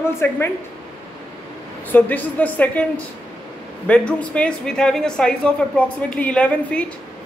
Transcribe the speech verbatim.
segment. So this is the second bedroom space with having a size of approximately eleven feet.